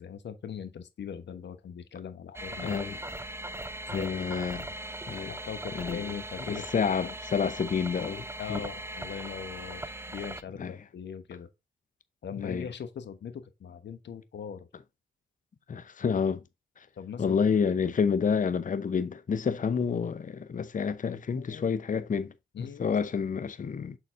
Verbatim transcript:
زي مثلا فيلم انترستيلر ده اللي هو كان بيتكلم على حوار آه، ان في آه، كوكب تاني ففي الساعة بسبع سنين ده أو اه الله ينور، دي مش عارف قد أيوة ايه وكده. لما هي أيوة شفت صدمته كانت مع بنته الحوار. اه طب والله مثلا. يعني الفيلم ده يعني أنا بحبه جدا، لسه أفهمه، بس يعني ف- فهمت شوية حاجات منه، بس مم. هو عشان عشان